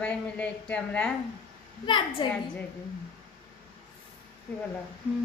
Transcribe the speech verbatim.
সবাই মিলে একটু আমরা রাত জাগি কি বলো?